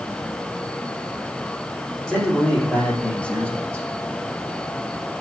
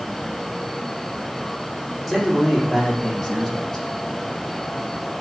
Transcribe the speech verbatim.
Generally bad things happen.